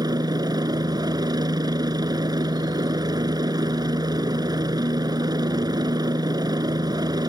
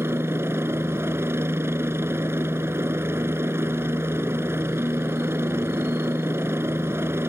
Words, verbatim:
(no speech)